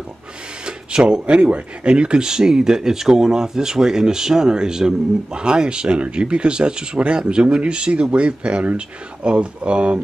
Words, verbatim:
So anyway, and you can see that it's going off this way, and the center is the highest energy, because that's just what happens. And when you see the wave patterns of um,